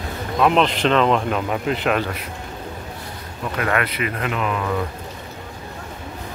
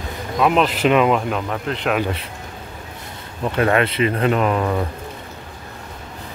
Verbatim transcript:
ما عمرت شنو هنا، ما بيش علاش باقي العايشين هنا